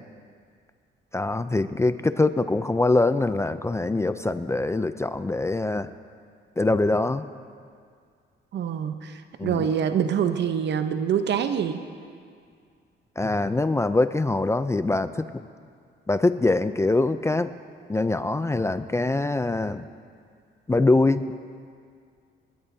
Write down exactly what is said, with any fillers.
Đó, thì cái kích thước nó cũng không quá lớn nên là có thể nhiều option để lựa chọn để để đâu để đó. Ờ, rồi ừ. bình thường thì mình nuôi cá gì? À, nếu mà với cái hồ đó thì bà thích bà thích dạng kiểu cá nhỏ nhỏ hay là cá ba đuôi?